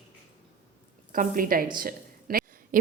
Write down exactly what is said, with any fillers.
Complete ஆயிடுச்சு.